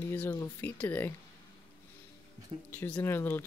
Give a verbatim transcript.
Use her little feet today. She was in her little